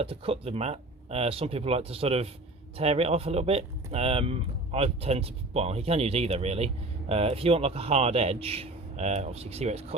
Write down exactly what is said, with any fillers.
To cut the mat, uh, some people like to sort of tear it off a little bit. um, I tend to, well, you can use either really. Uh, if you want like a hard edge, uh, obviously you can see where it's cut